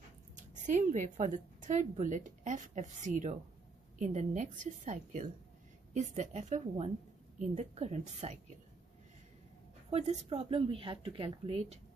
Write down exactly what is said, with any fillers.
Same way for the third bullet, F F zero in the next cycle is the F F one in the current cycle. For this problem, we had to calculate